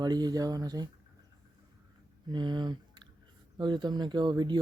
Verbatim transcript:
વાળીએ જવાના છે. ને હવે તમને કેવો વિડીયો